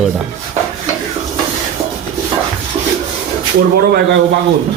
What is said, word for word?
ওর বড় ভাই কয় ও পাগল।